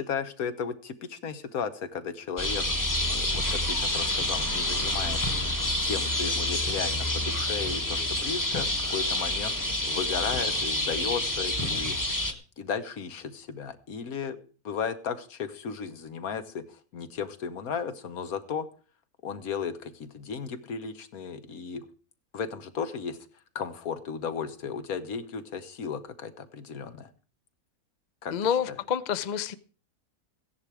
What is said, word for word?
Считаю, что это вот типичная ситуация, когда человек, вот как ты сейчас рассказал, не занимается тем, что ему есть реально по душе и то, что близко, в какой-то момент выгорает и сдается, и, и дальше ищет себя. Или бывает так, что человек всю жизнь занимается не тем, что ему нравится, но зато он делает какие-то деньги приличные, и в этом же тоже есть комфорт и удовольствие. У тебя деньги, у тебя сила какая-то определенная. Как ты Ну, в считаешь? каком-то смысле